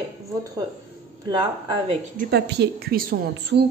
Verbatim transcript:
votre plat avec du papier cuisson en dessous.